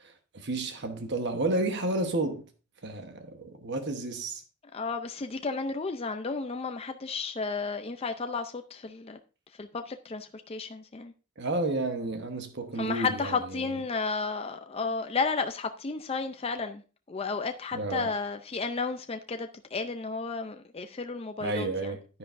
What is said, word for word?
مفيش حد مطلع ولا ريحة ولا صوت. ف what is this؟ اه بس دي كمان rules عندهم ان هم محدش آه، ينفع يطلع صوت في ال في ال public transportations يعني. اه يعني unspoken هم rule حتى حاطين يعني. اه آه، لا لا لا بس حاطين sign فعلا، واوقات حتى اه في announcement كده بتتقال ان هو اقفلوا ايوه الموبايلات يعني. ايوه